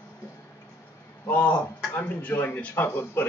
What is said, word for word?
Oh, I'm enjoying the chocolate pudding.